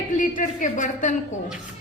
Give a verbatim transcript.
एक लीटर के बर्तन को